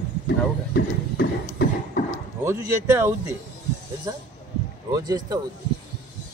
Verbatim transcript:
రోజు చేస్తే అవుద్ది తెలుసా, రోజు చేస్తే అవుద్ది.